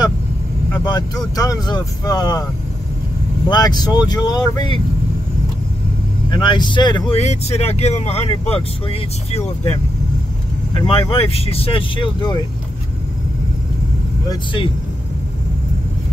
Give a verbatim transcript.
about two tons of uh, black soldier larvae, and I said, who eats it, I'll give him a hundred bucks. Who eats few of them? And my wife, she said she'll do it. Let's see.